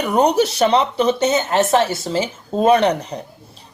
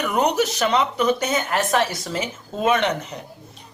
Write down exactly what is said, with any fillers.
रोग समाप्त होते हैं ऐसा इसमें वर्णन है।